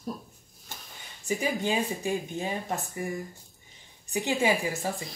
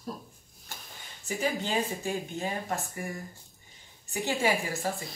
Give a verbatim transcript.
C'était bien, c'était bien parce que ce qui était intéressant, c'est